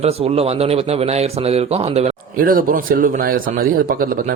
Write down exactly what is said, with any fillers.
Address உள்ள வந்தோடனே பார்த்தீங்கன்னா விநாயகர் சன்னதி இருக்கும். அந்த இடதுபுறம் செல்வ விநாயகர் சன்னதி, அது பக்கத்தில் பார்த்தீங்கன்னா